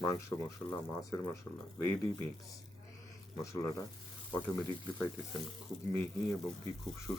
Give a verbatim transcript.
মাংস মশলা, মাছের মশলা, ready mix মশলাটা অটোমেটিকলি পাইতেছেন, খুব মিহি এবং কি খুব